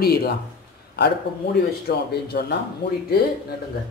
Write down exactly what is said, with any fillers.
மூடிடலாம். அடுப்பு மூடி வச்சிட்டோம் அப்படின்னு சொன்னால் மூடிட்டு நடுங்க.